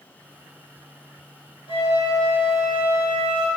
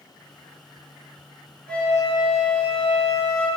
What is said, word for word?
(no speech)